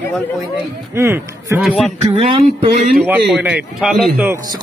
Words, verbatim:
fifty-one point eight. Mm, fifty-one point eight. fifty-one point eight. Charlotte